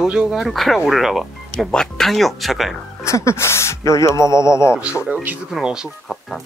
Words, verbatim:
同情があるから俺らはもう末端よ社会のいやいやまあまあまあまあそれを気づくのが遅かったん